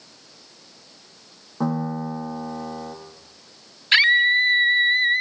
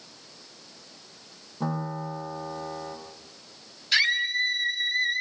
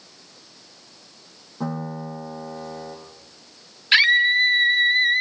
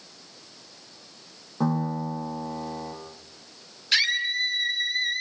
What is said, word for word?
(no speech)